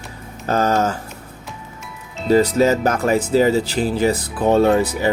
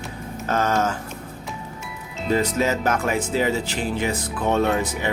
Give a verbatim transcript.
uh, there's L E D backlights there that changes colors